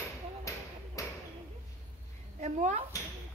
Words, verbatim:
Et moi ?